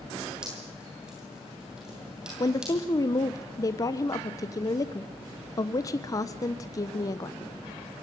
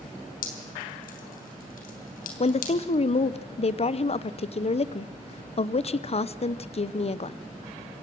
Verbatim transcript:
When the things were removed, they brought him a particular liquor, of which he caused them to give me a glass.